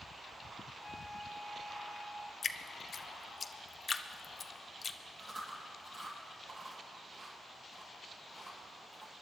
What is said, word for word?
(no speech)